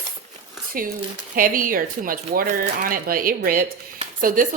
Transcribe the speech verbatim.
too heavy or too much water on it, but it ripped. So this